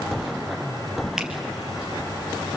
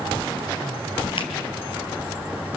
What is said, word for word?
(no speech)